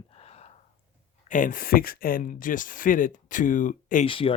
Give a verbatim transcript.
and fix and just fit it to H D R